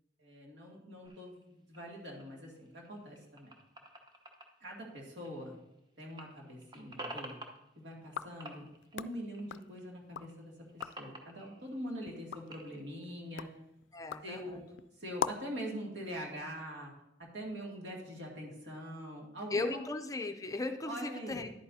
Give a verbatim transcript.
É, não não estou validando, mas assim, o que acontece também? Cada pessoa tem uma cabecinha ali, que vai passando um milhão de coisa na cabeça dessa pessoa. Cada um todo mundo ali tem seu probleminha, É, verdade. seu seu até mesmo um TDAH, até mesmo um déficit de atenção, Eu alguém inclusive, eu inclusive Olha tenho. aí.